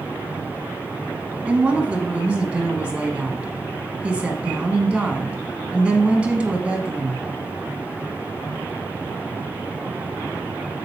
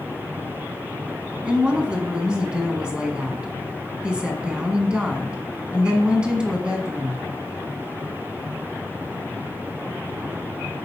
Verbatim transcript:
In one of the rooms the dinner was laid out. He sat down and dined, and then went into a bedroom.